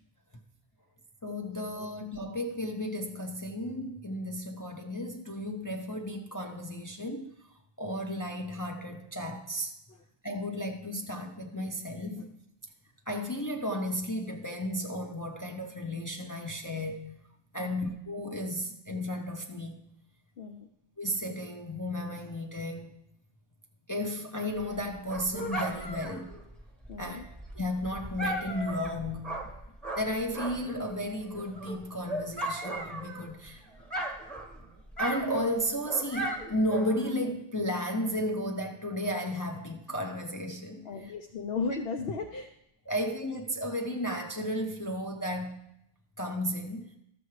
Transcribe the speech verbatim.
So, the topic we'll be discussing in this recording is, do you prefer deep conversation or light-hearted chats? I would like to start with myself. I feel it honestly depends on what kind of relation I share and who is in front of me, who is sitting, whom am I meeting. If I know that person very well and we have not met in long, then I feel a very good deep conversation would be good. And also, see, nobody like plans and go that today I'll have deep conversation. Obviously, no one does that. I feel it's a very natural flow that comes in.